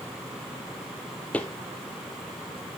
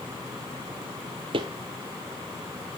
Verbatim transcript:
(no speech)